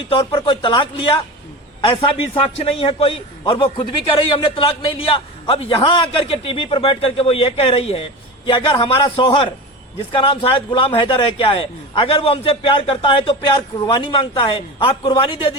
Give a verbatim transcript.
तौर पर कोई तलाक लिया, ऐसा भी साक्ष्य नहीं है कोई, और वो खुद भी कह रही है हमने तलाक नहीं लिया। अब यहाँ आकर के टीवी पर बैठ करके वो ये कह रही है कि अगर हमारा शौहर, जिसका नाम शायद गुलाम हैदर है क्या है, अगर वो हमसे प्यार करता है तो प्यार कुर्बानी मांगता है, आप कुर्बानी दे दीजिए।